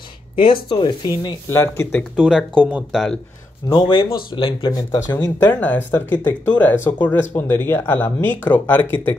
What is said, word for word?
Esto define la arquitectura como tal. No vemos la implementación interna de esta arquitectura. Eso correspondería a la microarquitectura